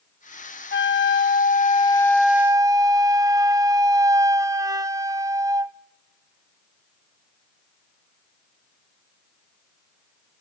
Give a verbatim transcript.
(no speech)